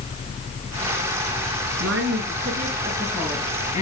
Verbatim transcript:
Mine was cookies or chocolate.